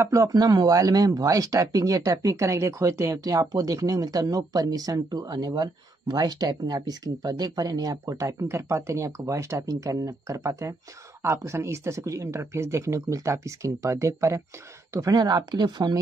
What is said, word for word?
आप लोग अपना मोबाइल में वॉइस टाइपिंग या टाइपिंग करने के लिए खोलते हैं तो आपको देखने को मिलता है no permission to enable voice typing. आप स्क्रीन पर देख पा रहे हैं, नहीं आपको टाइपिंग कर पाते, नहीं आपको वॉइस टाइपिंग कर, कर पाते हैं। आपके सामने इस तरह से कुछ इंटरफेस देखने को मिलता है, आप स्क्रीन पर देख पा रहे हैं। तो फ्रेंड आपके लिए फोन में